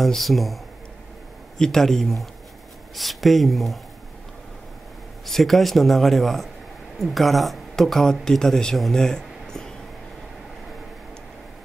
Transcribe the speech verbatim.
フランスもイタリーもスペインも世界史の流れはガラッと変わっていたでしょうね。